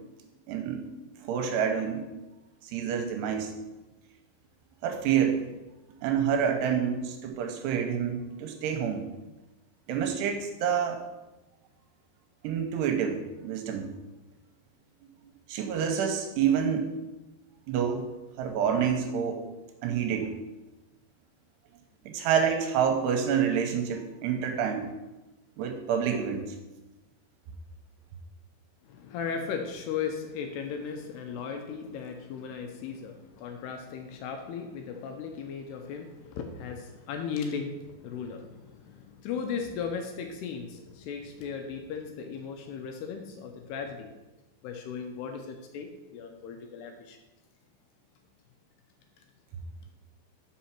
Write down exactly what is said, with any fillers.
in foreshadowing Caesar's demise. Her fear and her attempts to persuade him to stay home demonstrates the intuitive wisdom she possesses even though her warnings go unheeded. It highlights how personal relationship intertwine with public events. Her efforts shows a tenderness and loyalty that humanize Caesar, contrasting sharply with the public image of him as unyielding ruler. Through these domestic scenes, Shakespeare deepens the emotional resonance of the tragedy by showing what is at stake beyond political ambition.